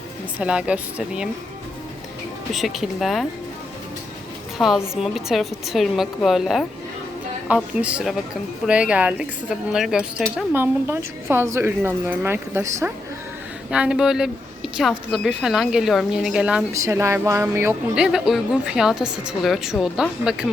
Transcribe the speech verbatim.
Mesela göstereyim. Bu şekilde. Kazma. Bir tarafı tırmık böyle. altmış lira bakın. Buraya geldik. Size bunları göstereceğim. Ben buradan çok fazla ürün alıyorum arkadaşlar. Yani böyle iki haftada bir falan geliyorum. Yeni gelen bir şeyler var mı yok mu diye ve uygun fiyata satılıyor çoğu da. Bakın